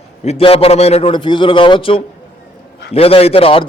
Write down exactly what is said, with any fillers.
విద్యాపరమైనటువంటి ఫీజులు కావచ్చు లేదా ఇతర ఆర్థిక